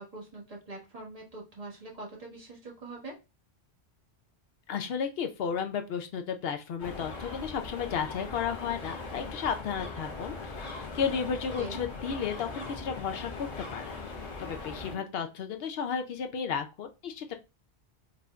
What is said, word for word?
প্রশ্নোত্তর প্ল্যাটফর্মে তথ্য আসলে কতটা বিশ্বাসযোগ্য হবে? আসলে কি ফোরাম বা প্রশ্নোত্তর প্ল্যাটফর্মের তথ্য কিন্তু সবসময় যাচাই করা হয় না, তাই একটু সাবধান থাকুন। কেউ নির্ভরযোগ্য ওকে। উৎস দিলে তখন কিছুটা ভরসা করতে পারেন। তবে বেশিরভাগ তথ্য কিন্তু সহায়ক হিসেবেই রাখুন, নিশ্চিত